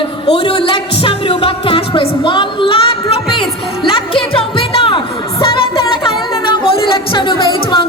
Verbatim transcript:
ഒരു ലക്ഷം രൂപ cash prize, one lakh rupees. Lucky top winner seventh കയ്യിൽ നിന്നും ഒരു ലക്ഷം രൂപ ഏറ്റുവാങ്ങും.